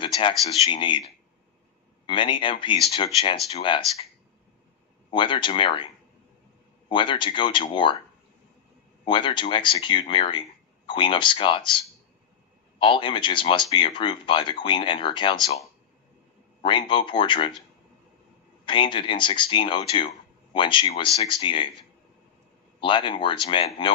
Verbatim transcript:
the taxes she need. Many M Ps took chance to ask whether to marry, whether to go to war, whether to execute Mary, Queen of Scots. All images must be approved by the Queen and her council. Rainbow portrait, painted in sixteen oh two, when she was sixty-eight. Latin words meant no